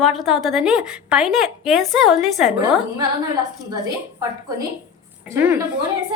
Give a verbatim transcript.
Water తాగుతుందని పైన వేస్తే వదిలేసాను. పట్టుకొని